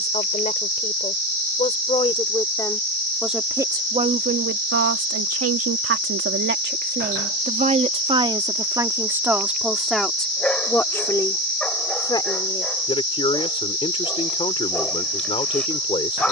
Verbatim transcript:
of the Nettle people was broidered with them, was a pit woven with vast and changing patterns of electric flame. The violet fires of the flanking stars pulsed out, watchfully, threateningly. Yet a curious and interesting counter-movement was now taking place.